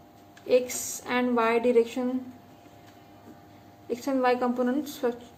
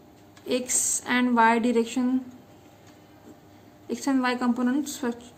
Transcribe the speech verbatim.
x and y direction, x and y components